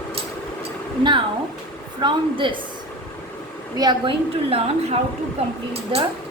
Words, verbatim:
Now from this we are going to learn how to complete the